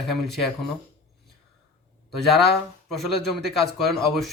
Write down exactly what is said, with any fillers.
দেখা মিলছে এখনও। তো যারা ফসলের জমিতে কাজ করেন অবশ্যই